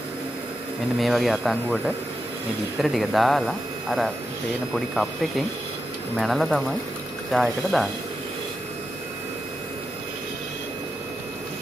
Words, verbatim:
මෙන්න මේ වගේ අතංගුවට මේ බිත්තර ටික දාලා අර පේන පොඩි කප් එකෙන් මැනලා තමයි චායකට දාන්නේ.